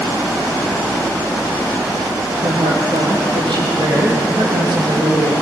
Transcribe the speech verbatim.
I'm not going to